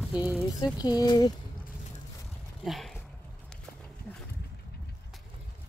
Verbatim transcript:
깊숙이